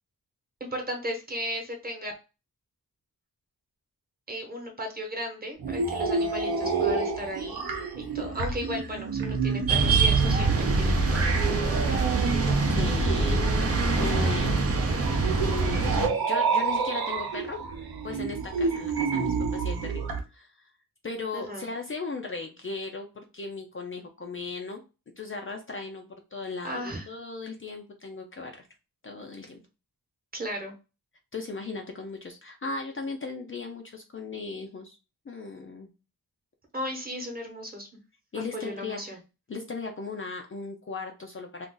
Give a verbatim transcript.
Lo importante es que se tenga eh, un patio grande para que los animalitos puedan estar ahí y todo. Aunque igual, bueno, si uno tiene perros y eso siempre Yo, yo ni siquiera tengo perro, pues en esta casa, en la casa de mis papás sí hay perrito. tiene. Pero se Ujú. hace un reguero porque mi conejo come heno, entonces arrastra heno por todo lado y Ah, todo el tiempo tengo que barrer, todo el tiempo. claro. Entonces imagínate con muchos. Ah, yo también tendría muchos conejos. Mm. Ay, sí, son hermosos. Y les Apoyo la tendría, moción. les tendría como una, un cuarto solo para